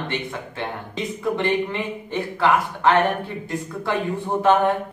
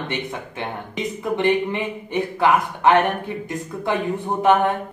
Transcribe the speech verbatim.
देख सकते हैं। डिस्क ब्रेक में एक कास्ट आयरन की डिस्क का यूज होता है।